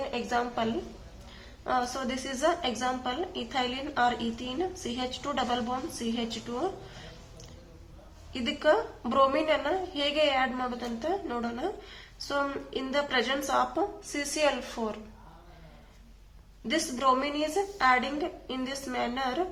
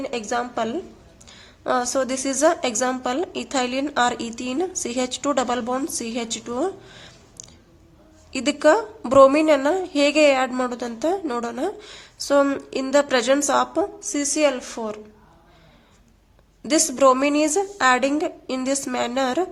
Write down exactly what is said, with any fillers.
Example. Uh, so this is a example, ethylene or ethene C H two double bond C H two. ಇದಕ್ಕ bromine ಅನ್ನ ಹೇಗೆ add ಮಾಡೋದಂತ ನೋಡೋಣ. So in the presence of C C L four, this bromine is adding in this manner.